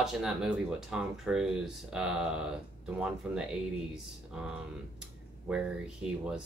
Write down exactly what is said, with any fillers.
Watching that movie with Tom Cruise, uh, the one from the eighties, um, where he was